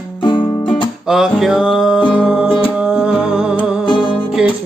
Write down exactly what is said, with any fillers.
Ah yan